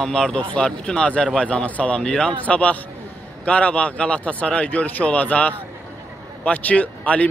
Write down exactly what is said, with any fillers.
Salamlar dostlar, bütün Azərbaycanı salamlayıram. Sabah Qarabağ Qalatasaray görüşü olacaq. Bakı